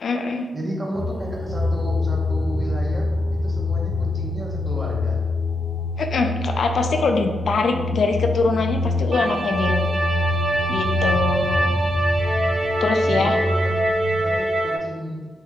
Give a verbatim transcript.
Mm-mm. Jadi kamu tuh kayak satu satu wilayah itu semuanya kucingnya sekeluarga. Mm-mm. Pasti kalau ditarik garis keturunannya pasti itu anaknya biru gitu. Terus ya.